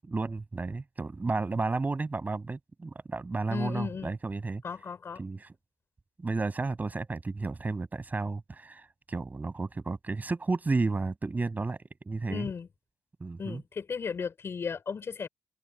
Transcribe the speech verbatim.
Luôn, đấy, kiểu, bà bà La Môn ấy, bạn bà biết bạn đạo Bà La Ừm, Môn ừm, không? ừm. Đấy, kiểu như thế. Có, có, có. Thì bây giờ chắc là tôi sẽ phải tìm hiểu thêm là tại sao, kiểu, nó có, kiểu, có cái sức hút gì mà tự nhiên nó lại như thế. Ừm. Ừm Ừm, hứm. thế tìm hiểu được thì, ờ, ông chia sẻ